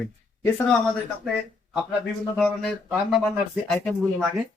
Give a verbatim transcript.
এছাড়াও আমাদের কাছে আপনার বিভিন্ন ধরনের রান্না বান্নার যে আইটেম গুলো লাগে